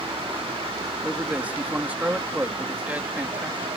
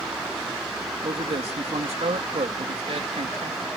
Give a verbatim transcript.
Look at this, he's one stoic bloke with his head fantastic.